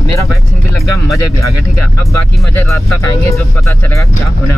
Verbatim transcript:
मेरा वैक्सीन भी लग गया, मजे भी आ गए। ठीक है, अब बाकी मजे रात तक आएंगे, जो पता चलेगा क्या होने